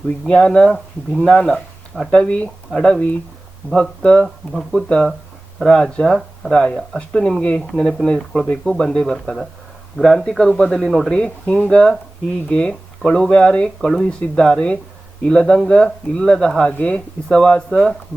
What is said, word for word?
विज्ञान भिन्नान अटवी अडवी भक्त ಭಕುತ ರಾಜ ರಾಯ ಅಷ್ಟು ನಿಮಗೆ ನೆನಪಿನಲ್ಲಿ ಇಟ್ಕೊಳ್ಬೇಕು ಬಂದೇ ಬರ್ತದೆ. ಗ್ರಾಂಥಿಕ ರೂಪದಲ್ಲಿ ನೋಡ್ರಿ ಹಿಂಗ ಹೀಗೆ ಕಳುವ್ಯಾರೆ ಕಳುಹಿಸಿದ್ದಾರೆ ಇಲ್ಲದಂಗ ಇಲ್ಲದ ಹಾಗೆ ಇಸವಾಸ